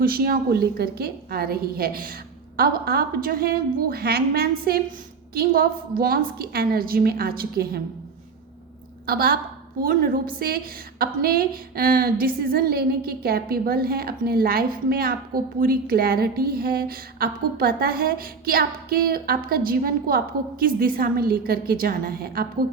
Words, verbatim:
खुशियों को लेकर के आ रही है। अब आप जो हैं वो हैंगमैन से किंग ऑफ वॉन्ड्स की एनर्जी में आ चुके हैं। अब आप पूर्ण रूप से अपने डिसीज़न लेने के कैपेबल हैं। अपने लाइफ में आपको पूरी क्लैरिटी है, आपको पता है कि आपके आपका जीवन को आपको किस दिशा में लेकर के जाना है, आपको